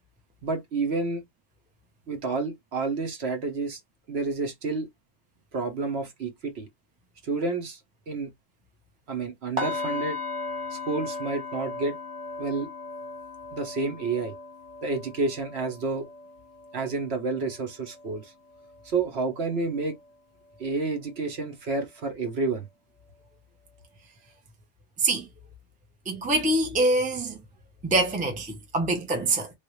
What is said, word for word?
But even with all all these strategies, there is a still problem of equity. Students in, I mean, underfunded schools might not get, well, the same A I, the education as though as in the well-resourced schools. So how can we make A I education fair for everyone? See, equity is definitely a big concern.